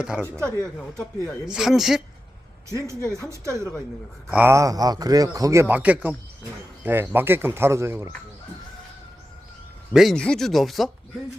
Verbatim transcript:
삼십짜리예요. 그냥 어차피 삼십? 주행 충전기 삼십짜리 들어가 있는 거예요. 그 아, 아 그래요? 거기에 맞게끔? 네. 네, 맞게끔 다뤄줘요 그럼. 네. 메인 휴즈도 없어? 메인